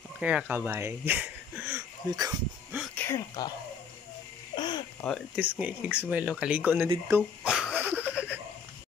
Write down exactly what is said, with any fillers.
Kaya ka ba eh? Kaya ka? Oh, tis nga ikig smile. Kaligo na dito.